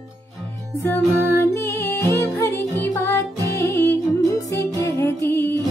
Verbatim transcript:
जमाने भर की बातें उनसे कह दी।